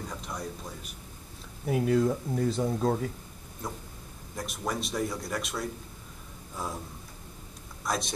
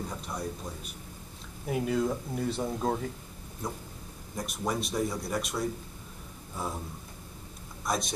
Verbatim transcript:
have Ty in place. Any new news on Gorgie? Nope. Next Wednesday he'll get x-rayed. Um, I'd say